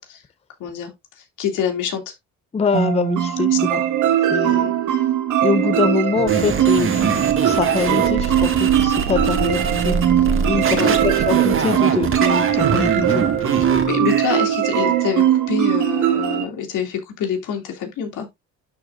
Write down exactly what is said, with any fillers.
Comment dire? Qui était la méchante. Bah bah oui, c'est c'est ça. C'est et au bout d'un moment, en fait, heu, sa réalité, tu te rends compte que c'est pas ta réalité et genre tu vas te faire douter de de de ta réalité. Mais mais toi, est-ce qu'il t'a il t'avait coupé, heu, il t'avait fait couper les ponts avec ta famille ou pas?